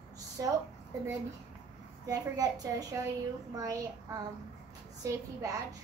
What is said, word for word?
So, and then did I forget to show you my um, safety badge?